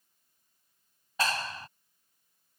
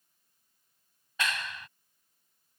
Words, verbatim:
(no speech)